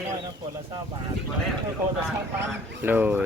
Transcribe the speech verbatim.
น้อยน้ำฝนละเศร้าบาทโคละเศร้าพันโดย